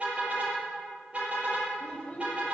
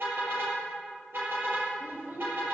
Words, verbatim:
Mhm.